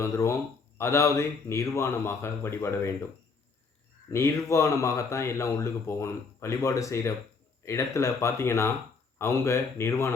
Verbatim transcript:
வந்துடுவோம். அதாவது நிர்வாணமாக வழிபட வேண்டும். நிர்வாணமாகத்தான் எல்லாம் உள்ளுக்கு போகணும். வழிபாடு செய்கிற இடத்துல பார்த்தீங்கன்னா அவங்க நிர்வாணம்